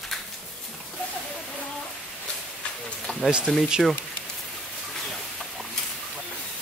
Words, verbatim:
Nice to meet you.